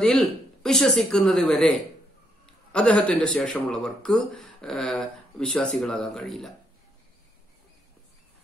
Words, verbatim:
ഇതിൽ വിശ്വസിക്കുന്നത് വരെ അദ്ദേഹത്തിന്റെ ശേഷമുള്ളവർക്ക് വിശ്വാസികളാകാൻ കഴിയില്ല.